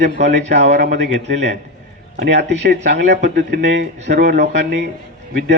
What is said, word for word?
कॉलेजच्या आवारामध्ये घेतलेले आहेत आणि अतिशय चांगल्या पद्धतीने सर्व लोकांनी विद्या